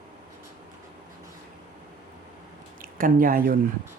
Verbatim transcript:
กันยายน